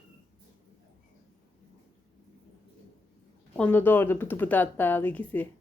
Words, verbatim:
Onu da orada pıtı pıtı attılar ikisi.